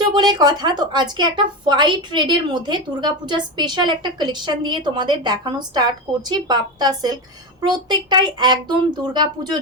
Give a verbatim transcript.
তো বলে কথা, তো আজকে একটা হোয়াইট রেডের মধ্যে দুর্গাপূজা স্পেশাল একটা কালেকশন দিয়ে তোমাদের দেখানো স্টার্ট করছি। বাপ্তা সিল্ক প্রত্যেকটাই একদম দুর্গাপুজো